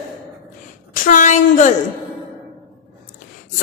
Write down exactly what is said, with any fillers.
triangle.